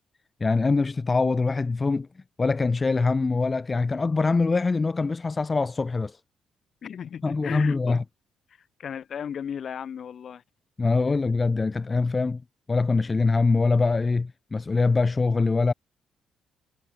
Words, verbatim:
يعني الايام دي مش هتتعوض، الواحد فيهم ولا كان شايل هم ولا ك- يعني كان اكبر هم الواحد ان هو كان بيصحى الساعه سبعة الصبح بس. اكبر هم الواحد. كانت أيام جميلة يا عمي والله. ما انا بقول لك بجد يعني كانت ايام، فاهم؟ ولا كنا شايلين هم ولا بقى ايه مسؤوليات بقى شغل ولا